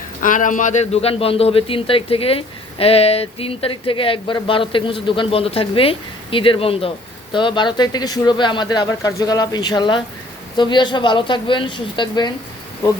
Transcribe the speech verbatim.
আর আমাদের দোকান বন্ধ হবে তিন তারিখ থেকে তিন তারিখ থেকে একবার বারো তারিখ পর্যন্ত দোকান বন্ধ থাকবে, ঈদের বন্ধ। তো বারো তারিখ থেকে শুরু হবে আমাদের আবার কার্যকলাপ ইনশাল্লাহ। তো বিয়ার সব ভালো থাকবেন, সুস্থ থাকবেন।